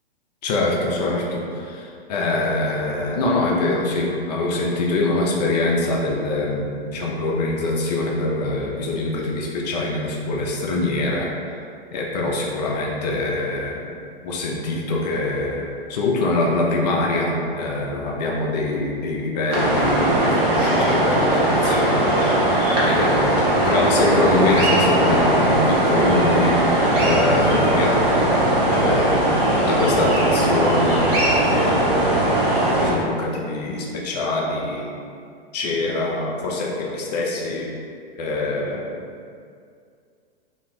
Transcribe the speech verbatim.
Certo, certo. Eh, no, no, è vero, sì. Avevo sentito io un'esperienza delle, diciamo, l'organizzazione per eh, episodi educativi speciali nelle scuole straniere, eh, però sicuramente eh, ho sentito che, soprattutto nella, nella primaria, eh, abbiamo dei, dei livelli di conoscenza a livello internazionale e dobbiamo sempre un momento in cui eh, dobbiamo avere tutta questa attenzione e episodi educativi speciali. C'era, forse anche noi stessi, eh,